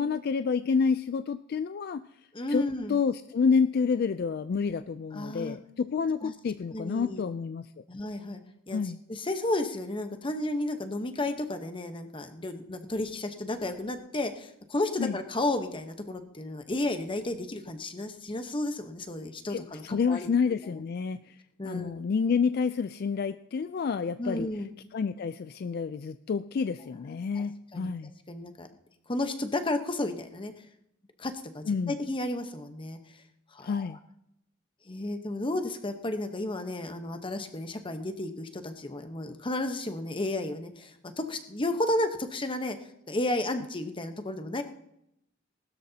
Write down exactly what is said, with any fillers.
わなければいけない仕事っていうのは、うちょっん。と数年っていうレベルでは無理だと思うのああ、で、そこは残確っていくのかなとはかに。思います。はいはい。いや、はい。実際そうですよね。なんか単純になんか飲み会とかでね、なんか、りょなんか取引先と仲良くなって、この人だからはい。買おうみたいなところっていうのは エーアイ で大体できる感じしなしなさそうですもんね、そういう人いや、とかの関それはわりしないですよみたいな。ね。あの、うん。人間に対する信頼っていうのは、やっうぱり機ん。械に対する信頼よりずっと大きいですよね。確かにはい。確かに、なんか、この人だからこそみたいなね、価値とか絶対的うん。にありますもんね。はあ。はい。へえ、でもどうですか、やっぱりなんか今はね、あの、新しくね、社会に出ていく人たちも、もう必ずしもね、エーアイをね、ま、特殊よほどなんか特殊なね、エーアイアンチみたいなところでもない